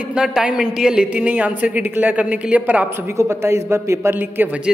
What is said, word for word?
इतना time NTA लेती नहीं आंसर की डिक्लेयर करने के लिए, पर आप सभी को पता है इस बार पेपर लीक के वजह